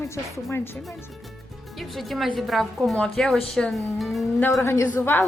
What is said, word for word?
Часу менше і менше. І вже Діма зібрав комод. Я його ще не організувала.